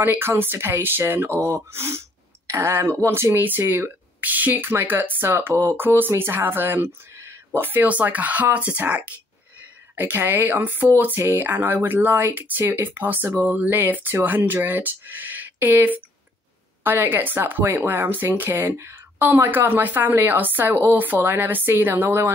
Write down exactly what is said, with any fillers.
chronic constipation or um, wanting me to puke my guts up or cause me to have um, what feels like a heart attack. Okay, I'm forty and I would like to, if possible, live to one hundred. If I don't get to that point where I'm thinking, oh my God, my family are so awful, I never see them, all they want